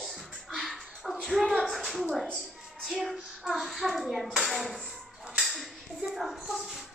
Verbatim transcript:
I'll try not to pull it too uh, heavily onto this. Is this impossible?